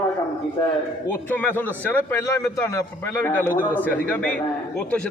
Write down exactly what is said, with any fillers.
ਕੰਮ ਕੀਤਾ। ਉੱਥੋਂ ਮੈਂ ਤੁਹਾਨੂੰ ਦੱਸਿਆ ਨਾ ਪਹਿਲਾਂ, ਮੈਂ ਤੁਹਾਨੂੰ ਪਹਿਲਾਂ ਵੀ ਗੱਲ ਉਹਦੀ ਦੱਸਿਆ ਸੀਗਾ ਵੀ ਉੱਥੋਂ